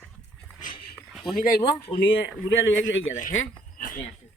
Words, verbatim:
উনি যাইব, উনি ঘুরিয়া লইয়া যাই যাবে। হ্যাঁ আপনি আসেন।